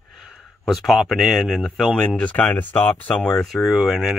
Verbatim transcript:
was popping in, and the filming just kind of stopped somewhere through, and ended